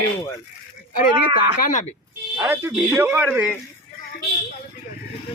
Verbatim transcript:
আরে এদিকে তাকা না বে, আরে তুই ভিডিও করবে।